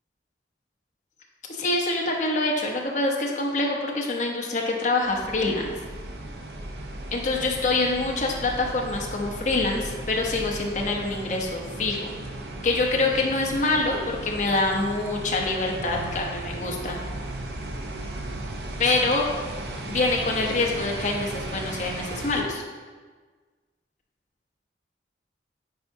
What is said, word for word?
Sí, eso yo también lo he hecho. Lo que pasa es que es complejo porque es una industria que trabaja freelance. Entonces yo estoy en muchas plataformas como freelance, pero sigo sin tener un ingreso fijo, que yo creo que no es malo porque me da mucha libertad, que a mí me gusta, pero viene con el riesgo de que hay meses buenos y hay meses malos.